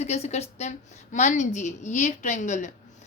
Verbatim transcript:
कैसे कर सकते हैं, मान लीजिए ये एक ट्रायंगल है,